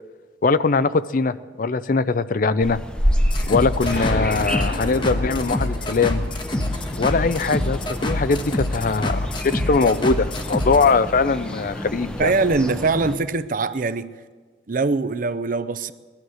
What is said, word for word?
ولا كنا هناخد سينا، ولا سينا كانت هترجع لنا، ولا كنا هنقدر نعمل معاهدة سلام، ولا أي حاجة. بس كل الحاجات دي كانت ه- كانتش تبقى موجودة. الموضوع فعلا غريب يعني. تخيل ان فعلا فكره ع- يعني لو لو لو بص